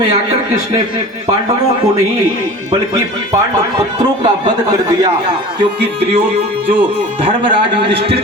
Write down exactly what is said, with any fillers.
आकर किसने पांडवों को नहीं बल्कि पांडव पुत्रों का वध कर दिया, क्योंकि दुर्योधन जो धर्मराज युधिष्ठिर